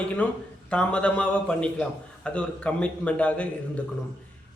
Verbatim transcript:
பண்ணிக்கணும், தாமதமாக பண்ணிக்கலாம். அது ஒரு கமிட்மெண்ட்டாக இருந்துக்கணும்.